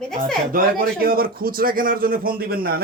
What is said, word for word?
আচ্ছা, দয়া করে কেউ আবার খুচরা কেনার জন্য ফোন দিবেন না।